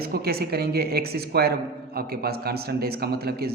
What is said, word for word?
इसको कैसे करेंगे, एक्स स्क्वायर आपके पास कांस्टेंट है, इसका मतलब कि